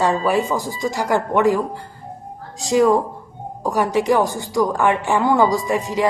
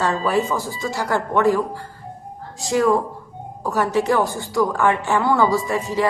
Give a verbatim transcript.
তার ওয়াইফ অসুস্থ থাকার পরেও সেও ওখান থেকে অসুস্থ আর এমন অবস্থায় ফিরে